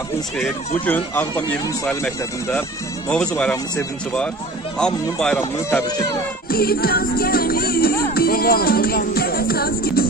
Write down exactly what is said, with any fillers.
Vaxtınız xeyir. Bugün Ağdam Elmi Müsahil Məktəbində Novruz bayramının sevinci var. Hamının bayramını təbrik edir.